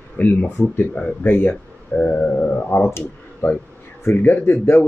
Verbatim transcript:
اللي المفروض تبقى جايه آه على طول. طيب في الجرد الدوري